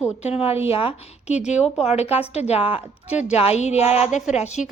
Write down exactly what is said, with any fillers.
ਸੋਚਣ ਵਾਲੀ ਆ ਕਿ ਜੇ ਉਹ ਪੋਡਕਾਸਟ ਜਾ 'ਚ ਜਾ ਹੀ ਰਿਹਾ ਆ ਤੇ ਫਰੈਸ਼ ਹੀ